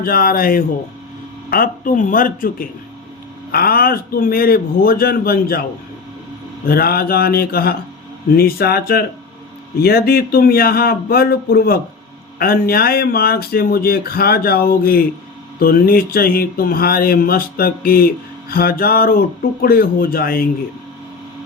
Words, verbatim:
जा रहे हो, अब तुम मर चुके, आज तुम मेरे भोजन बन जाओ। राजा ने कहा, निशाचर, यदि तुम यहाँ बलपूर्वक अन्याय मार्ग से मुझे खा जाओगे तो निश्चय ही तुम्हारे मस्तक के हजारों टुकड़े हो जाएंगे।